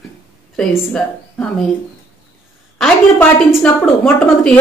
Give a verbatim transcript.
Praise lord. ఆమేన్. ఆజ్ఞ పాటించినప్పుడు మొట్టమొదటి